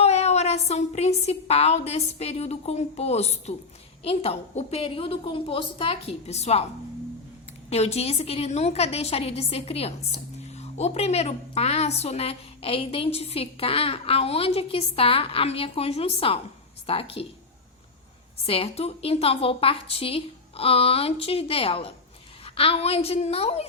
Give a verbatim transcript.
Qual é a oração principal desse período composto? Então, o período composto está aqui, pessoal. Eu disse que ele nunca deixaria de ser criança. O primeiro passo, né, é identificar aonde que está a minha conjunção. Está aqui, certo? Então, vou partir antes dela. Aonde não